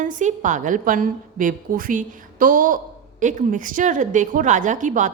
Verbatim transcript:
पागलपन, बेवकूफ़ी। तो एक मिक्सचर देखो राजा की बात